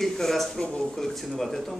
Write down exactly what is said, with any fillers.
Кілька разів пробував колекціонувати, а тому